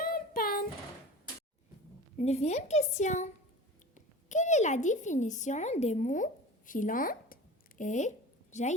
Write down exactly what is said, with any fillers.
un pan. Neuvième question. Quelle est la définition des mots filante et jaillit?